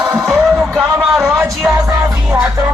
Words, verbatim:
Todo camarote, as novinhas tão